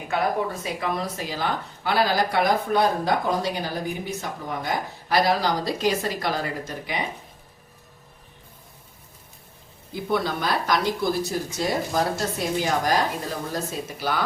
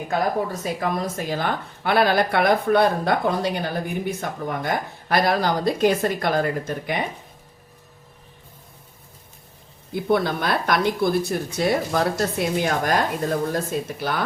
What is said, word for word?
Colour powder சேர்க்காமலும் செய்யலாம். ஆனால் நல்லா கலர்ஃபுல்லாக இருந்தால் குழந்தைங்க நல்லா விரும்பி சாப்பிடுவாங்க. அதனால நான் வந்து கேசரி கலர் எடுத்திருக்கேன். இப்போ நம்ம தண்ணி கொதிச்சிருச்சு. வறுத்த சேமியாவை இதில் உள்ள சேர்த்துக்கலாம்.